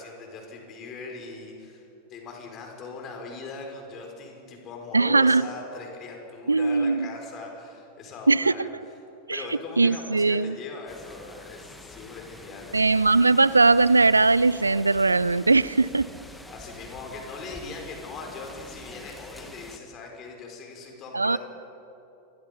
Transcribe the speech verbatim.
Ya estoy Bieber y te imaginas toda una vida con Justin, tipo amorosa, tres criaturas, la casa, esa onda. Pero es como que Y la música te sí, lleva a eso, ¿verdad? Es súper genial. sí, más me pasaba cuando era adolescente realmente. Así mismo, que no le diría que no a Justin si viene hoy y te dice, ¿sabes qué? Yo sé que soy tu amor. ¿No?